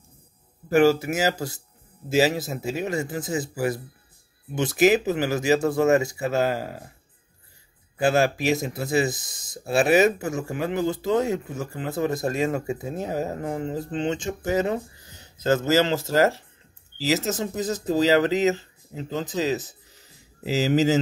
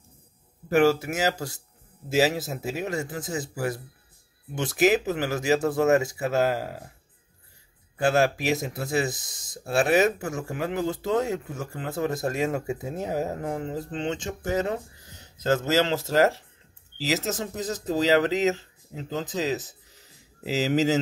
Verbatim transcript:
pero tenía pues de años anteriores, entonces pues busqué, pues me los dio a dos dólares cada, cada pieza, entonces agarré pues lo que más me gustó y pues lo que más sobresalía en lo que tenía, ¿verdad? No, no es mucho, pero se las voy a mostrar, y estas son piezas que voy a abrir, entonces, eh, miren.